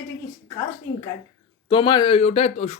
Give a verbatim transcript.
এটা কি casting card তোমার? ওটা